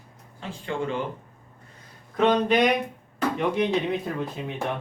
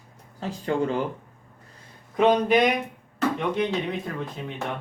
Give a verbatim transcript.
상식적으로. 그런데 여기에 이제 리미트를 붙입니다.